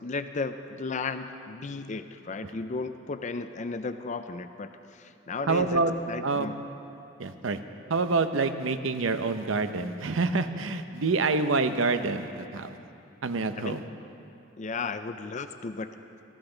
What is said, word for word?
let the land be it, right? You don't put any, another crop in it. But How nowadays it's about like, um yeah, yeah, sorry. How about like making your own garden? D I Y garden at house. I mean at I home. mean, yeah, I would love to, but